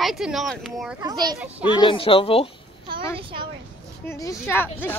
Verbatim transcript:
Try to not more, because they... Will you get in trouble? How are the showers? Just shower.